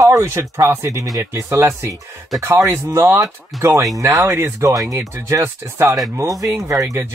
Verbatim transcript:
or we should proceed immediately. So let's see. The car is not going. Now it is going. It just started moving. Very good.